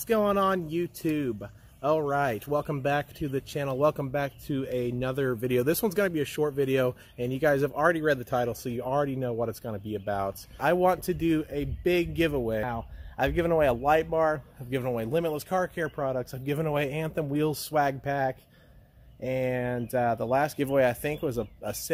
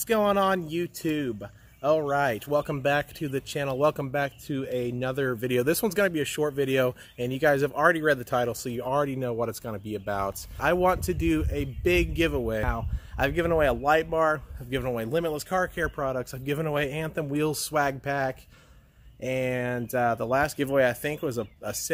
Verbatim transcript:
What's going on YouTube? All right, welcome back to the channel. Welcome back to another video. This one's going to be a short video, and you guys have already read the title, so you already know what it's going to be about. I want to do a big giveaway. Now, I've given away a light bar, I've given away Limitless car care products, I've given away Anthem Wheels swag pack, and uh, the last giveaway I think was a, a